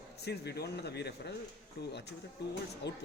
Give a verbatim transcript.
Since we don't know the V referral, to achieve the two volts output,